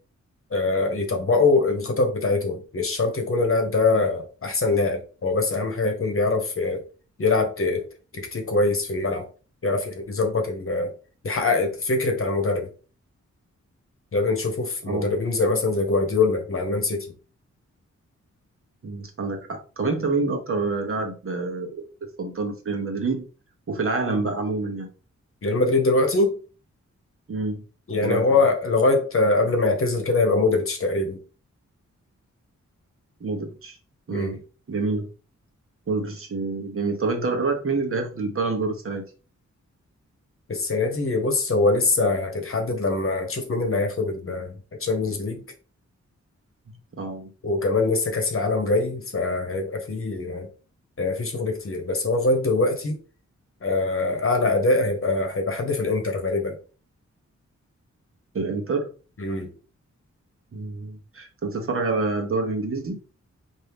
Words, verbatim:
آه، يطبقوا الخطط بتاعتهم. مش شرط يكون اللاعب ده أحسن لاعب، هو بس أهم حاجة يكون بيعرف آه، يلعب ت- تكتيك كويس في الملعب، يعرف يظبط ال- يحقق الفكر بتاع المدرب. ده بنشوفه في اه. مدربين زي مثلا زي جوارديولا مع المان سيتي. مم، عندك حق. طب انت مين اكتر لاعب آه، بتفضله في ريال مدريد وفي العالم بقى عموما يعني؟ ريال مدريد دلوقتي، مم. يعني دلوقتي اه. هو لغاية آه، قبل ما يعتزل كده يبقى مودريتش تقريبا. مودريتش. مم. مم. جميل. مودريتش جميل. طب انت رايك مين اللي هياخد البالون دور السنه دي؟ السنة دي بص، هو لسه هتتحدد لما نشوف مين اللي هياخد الشامبيونز ليج، اه. وكمان لسه كأس العالم جاي، فهيبقى فيه هيبقى فيه شغل كتير. بس هو لغاية دلوقتي آه، أعلى أداء هيبقى هيبقى حد في الإنتر غالبا. في الانتر. مم. مم. انت بتتفرج على الدوري الانجليزي؟